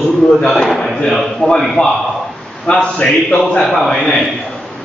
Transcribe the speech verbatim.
数如何调整？来这，我帮你画好。那谁都在范围内，